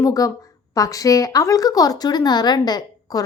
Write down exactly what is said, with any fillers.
മുഖം. പക്ഷേ അവൾക്ക് കുറച്ചുകൂടി നിറമുണ്ട്.